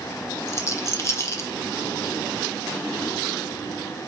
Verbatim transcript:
(no speech)